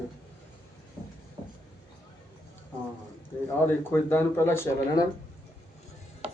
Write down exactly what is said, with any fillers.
ਹਾਂ ਤੇ ਆਹ ਦੇਖੋ ਇਦਾਂ ਇਹਨੂੰ ਪਹਿਲਾਂ ਛਿੱਲ ਲੈਣਾ।